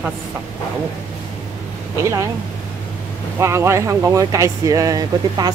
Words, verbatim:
八十九幾靚。哇！我喺香港嗰啲街市咧，嗰啲巴